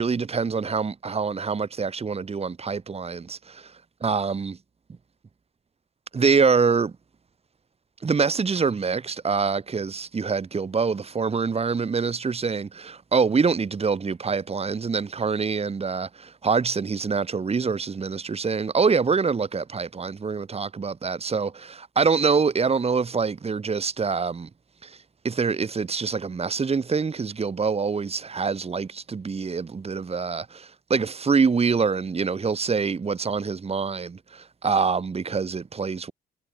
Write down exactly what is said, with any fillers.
really depends on how how and how much they actually want to do on pipelines. Um, they are the messages are mixed because uh, you had Guilbeault, the former environment minister, saying, "Oh, we don't need to build new pipelines," and then Carney and uh, Hodgson, he's the natural resources minister, saying, "Oh yeah, we're going to look at pipelines. We're going to talk about that." So I don't know. I don't know if like they're just. Um, If they're if it's just like a messaging thing, because Guilbeault always has liked to be a bit of a like a freewheeler, and you know he'll say what's on his mind um, because it plays